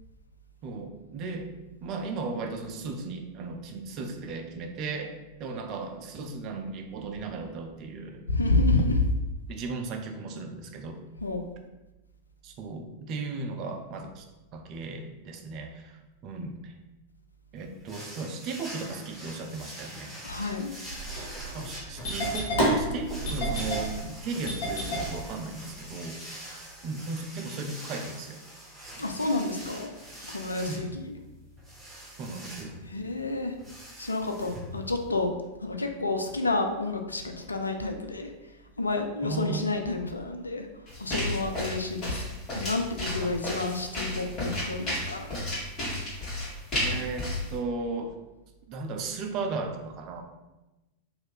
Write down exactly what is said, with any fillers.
そう。で、まあ今は割とそのスーツに、あの、きスーツで決めて、でもなんかスーツなのに踊りながら歌うっていう、で、自分も作曲もするんですけど、ほそう。っていうのがまずきっかけですね。うん。えっと、そうシティポップとか好きっておっしゃってましたよね。う。はい。あのシシティポップ、シティポップのその定義をしてくれるのかわかんないんですけど、うん、でも結構そういうとこ書いてますよ。あ、そうなんですか。それ時期。そうなんですよ。へえ、知らなかった。あのちょっとあの結構好きな音楽しか聴かないタイプで、あんまりよそにしないタイプなんで、教えてもらって嬉しいです。なんていうのが一番シティポップの人ですか？えーっと、なんだろう、スーパーガールとかかな。